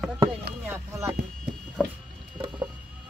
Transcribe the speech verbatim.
Tất cả những nhà thao lạnh.